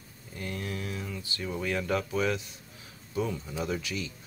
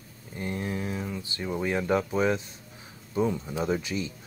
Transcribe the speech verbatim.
And let's see what we end up with. Boom, another G.